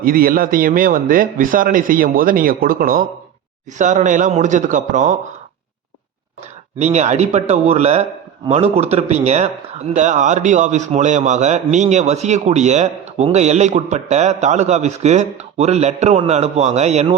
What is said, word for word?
இது எல்லாத்தையுமே வந்து விசாரணை செய்யும் போது நீங்கள் கொடுக்கணும். விசாரணையெல்லாம் முடிஞ்சதுக்கப்புறம் நீங்கள் அடிப்பட்ட ஊரில் மனு கொடுத்துருப்பீங்க. இந்த ஆர்டி ஆஃபீஸ் மூலயமாக நீங்கள் வசிக்கக்கூடிய உங்கள் எல்லைக்குட்பட்ட தாலுகா ஆஃபீஸ்க்கு ஒரு லெட்டர் ஒன்று அனுப்புவாங்க. என்